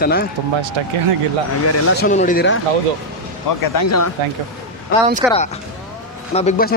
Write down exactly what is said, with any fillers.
ತುಂಬ ಇಷ್ಟ ಕೇಳೋಂಗಿಲ್ಲ. ಇವರು ಎಲ್ಲ ಶೋನು ನೋಡಿದ್ದೀರಾ? ಹೌದು. ಓಕೆ, ಥ್ಯಾಂಕ್ಸ್ ಅಣ್ಣ. ಥ್ಯಾಂಕ್ ಯು ಅಣ್ಣ. ನಮಸ್ಕಾರ ಅಣ್ಣ. Big boss